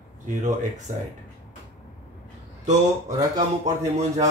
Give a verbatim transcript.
Zero Exide. तो रकम उपरथी मूंझा